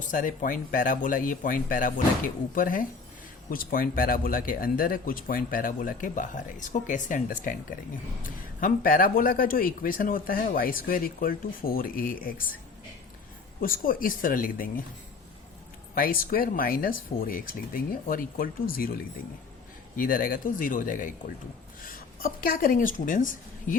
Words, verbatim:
सारे point parabola, ये point parabola के ऊपर है, कुछ पॉइंट पैराबोला के अंदर है, कुछ पॉइंट पैराबोला के बाहर है। इसको कैसे अंडरस्टैंड करेंगे हम? पैराबोला का जो इक्वेशन होता है Y square equal to four A x, उसको इस तरह लिख देंगे, वाई स्क्वायर माइनस फोर ए एक्स लिख देंगे और इक्वल टू जीरो लिख देंगे। इधर आएगा तो जीरो हो जाएगा इक्वल टू। अब क्या करेंगे स्टूडेंट्स, ये